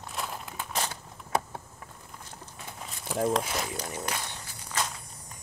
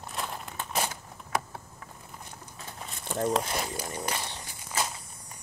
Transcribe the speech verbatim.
But I will show you anyways.